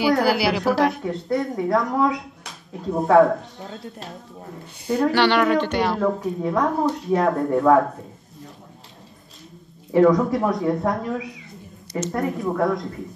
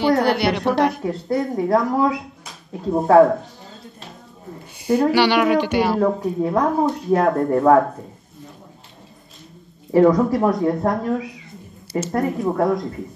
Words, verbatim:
puede haber personas que estén, digamos, equivocadas. Pero no, no lo creo que lo que llevamos ya de debate en los últimos diez años, estar equivocados es difícil.